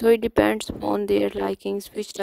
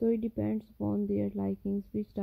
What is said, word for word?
So it depends upon their likings, which